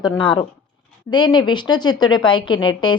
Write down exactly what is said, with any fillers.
తున్నారు. దీన్ని విష్ణు చిత్తుడిపైకి నెట్టేసి